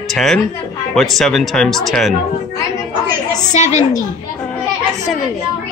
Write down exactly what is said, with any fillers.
ten? What's seven times ten? seventy. seventy.